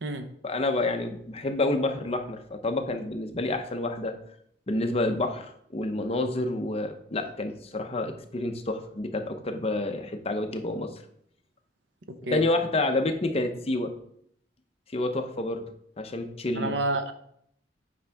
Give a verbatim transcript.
امم. فانا بقى يعني بحب قوي البحر الاحمر، فطابا كانت بالنسبه لي احسن واحده بالنسبه للبحر والمناظر، ولا كانت الصراحه اكسبيرينس تحفه. دي كانت اكتر بقى حته عجبتني جوه مصر. تاني اوكي. واحده عجبتني كانت سيوه. سيوه تحفه برضه عشان انا تشيل. ما